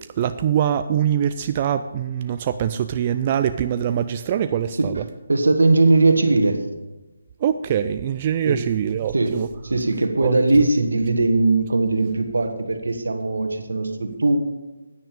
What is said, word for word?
La tua università, mh, non so, penso triennale prima della magistrale, qual è stata? È stata ingegneria civile. Ok, ingegneria Sì, civile, sì, ottimo. sì, sì, che poi da lì Ottimo. si divide in, come dire, in più parti perché siamo, ci sono strutture